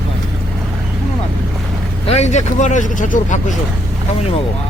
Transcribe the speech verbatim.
아, 이제 그만하시고 저쪽으로 바꾸셔. 사모님하고.